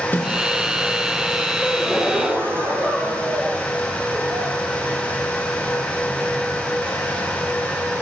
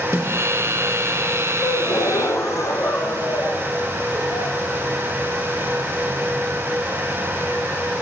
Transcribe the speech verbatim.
(no speech)